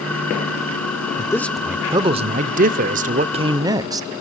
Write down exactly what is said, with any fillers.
But this point troubles me. I differ as to what came next.